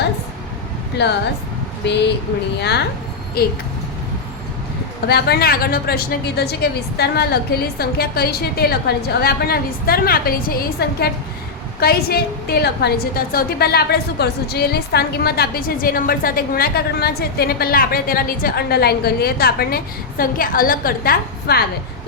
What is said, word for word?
Plus બે ગુણ્યા એક. હવે આપણને આગળનો પ્રશ્ન કીધો છે કે વિસ્તારમાં લખેલી સંખ્યા કઈ છે તે લખવાની છે. હવે આપણને વિસ્તારમાં આપેલી છે એ સંખ્યા કઈ છે તે લખવાની છે. તો સૌથી પહેલાં આપણે શું કરશું, જેની સ્થાન કિંમત આપી છે, જે નંબર સાથે ગુણાકાર ક્રમમાં છે તેને પહેલાં આપણે તેના નીચે અંડરલાઇન કરી લઈએ તો આપણને સંખ્યા અલગ કરતાં ફાવે.